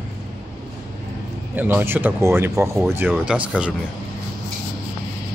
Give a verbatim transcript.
Не, ну а что такого они плохого делают, а, скажи мне?